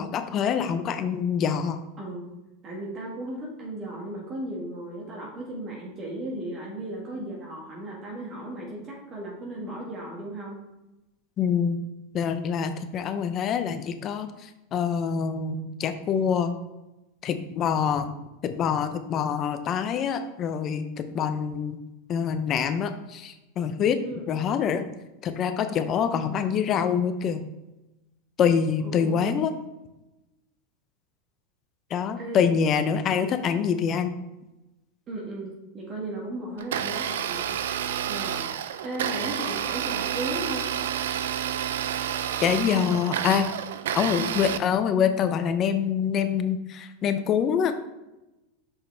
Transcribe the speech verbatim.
Còn ốc Huế là không có ăn giò. Ừ, tại vì tao cũng không thích ăn giò, nhưng mà có nhiều người á, tao đọc ở trên mạng chỉ á, thì lại ghi là có giò đỏ, nên là tao mới hỏi mày cho chắc coi là có nên bỏ giò vô không. Ừ. Là, là thực ra ở ngoài Huế là chỉ có ờ, chả cua, thịt bò, thịt bò thịt bò tái á, rồi thịt bò ờ, nạm á, rồi huyết, Ừ. rồi hết rồi đó. Thực ra có chỗ còn không ăn với rau nữa kìa, tùy tùy Ồ. quán lắm. Đó, Ê, tùy nhà nữa, ai thích ăn gì thì ăn. ừ ừ, vậy coi như là bún bò Huế là quá trời rồi. Rồi. Ê, mày có còn chả giò cuốn không? Chả giò à, ở ngoài quê ở ngoài quê tao gọi là nem nem nem cuốn á.